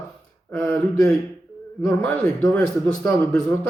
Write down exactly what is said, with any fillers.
людей нормальних довести до стану без ротації.